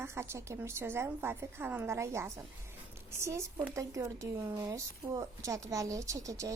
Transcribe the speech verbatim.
xat çəkilmiş sözlər müvafiq kanallara yazın. Siz burada gördüyünüz bu cədvəli çəkəcək